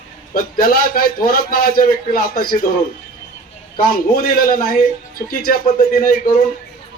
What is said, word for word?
पण त्याला काय थोरात नावाच्या व्यक्तीला हाताशी धरून काम होऊ दिलेलं नाही, चुकीच्या पद्धतीने करून